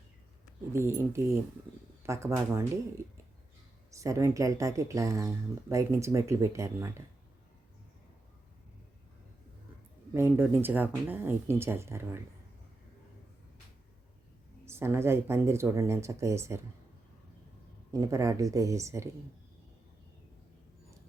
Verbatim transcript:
ఇది ఇంటి పక్క భాగం అండి. సర్వెంట్లు వెళ్తాకి ఇట్లా బయట నుంచి మెట్లు పెట్టారనమాట. మెయిన్ డోర్ నుంచి కాకుండా ఇటు నుంచి వెళ్తారు వాళ్ళు. సన్నజాజి పందిరి చూడండి ఎంత చక్కగా వేశారు. ఇనుప రాడ్లతో వేసేసారు.